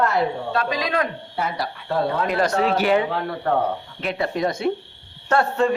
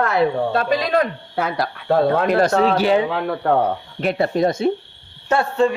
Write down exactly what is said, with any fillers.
Tayo. Tapili nun. Tanta. Pilosi, Giel. Get the Pilosi. Tas